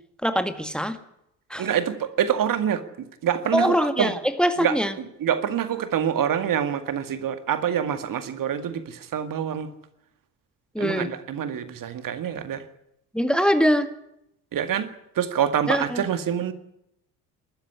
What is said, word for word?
Kenapa dipisah? Enggak, itu pe itu orangnya. Nggak pernah Oh, aku orangnya, ketemu nggak request-annya? nggak pernah aku ketemu orang yang makan nasi goreng apa, yang masak nasi goreng itu dipisah sama bawang. Emang ada Hmm. emang ada dipisahin? Kayaknya nggak ada. Ya nggak ada. Ya kan? Terus kalau tambah acar Heeh. masih men